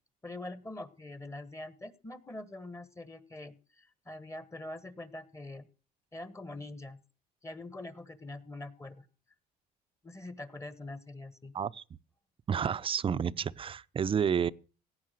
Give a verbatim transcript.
pero igual como que de las de antes, no me acuerdo de una serie que había, pero haz de cuenta que eran como ninjas y había un conejo que tenía como una cuerda. No sé si te acuerdas de una serie así. Ah, su, ah, su mecha. Es de,